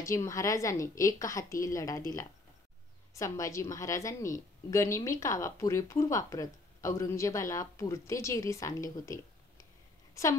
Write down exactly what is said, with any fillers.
संभाजी महाराजांनी एक हाती लढा दिला. संभाजी महाराजांनी गनिमी कावा पुरेपूर वापरत औरंगजेबाला पुरते जेरीस आणले होते.